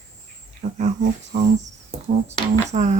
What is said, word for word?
แล้วก็หกสองหกสองสาม